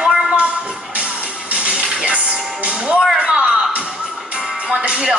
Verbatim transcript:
Warm up. Yes, warm up. I'm on the kilo.